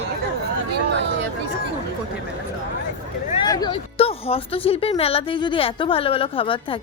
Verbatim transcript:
তো হস্তশিল্পের মেলাতেই যদি এত ভালো ভালো খাবার থাকে